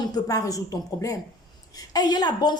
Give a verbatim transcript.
ne peut pas résoudre ton problème. Ayez la bonne